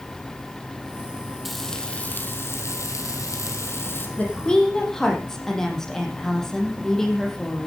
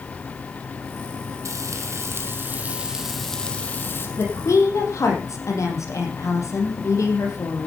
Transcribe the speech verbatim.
The Queen of Hearts, announced Aunt Allison, leading her forward.